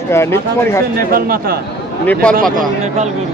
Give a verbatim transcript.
নেপাল মাথা নেপাল মাথা নেপাল গরু